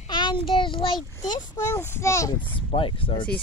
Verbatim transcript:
And there's like this little thing. Look at its spikes.